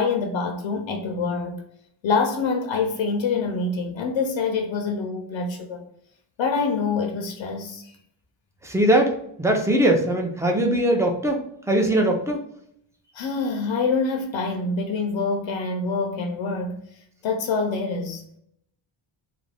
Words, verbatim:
in the bathroom at work. Last month I fainted in a meeting and they said it was a low blood sugar. But I know it was stress. See that? That's serious. I mean, have you been a doctor? Have you seen a doctor? I don't have time between work and work and work. That's all there is.